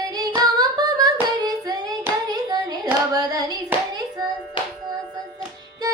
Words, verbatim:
रे ग म प म ग रे स रे ग रे ग रे ध ब ध नि स रे स स